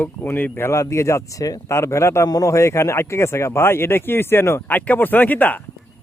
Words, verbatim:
উনি ভেলা দিয়ে যাচ্ছে, তার ভেলাটা মনে হয় এখানে আটকে গেছে। ভাই এটা কি হয়েছে? আটকা পড়ছে নাকি তা?